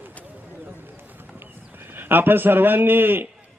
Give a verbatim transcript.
आपण सर्वांनी